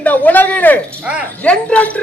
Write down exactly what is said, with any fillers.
இந்த உலகிலே என்றென்று